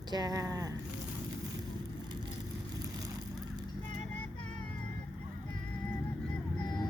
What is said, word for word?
จ้า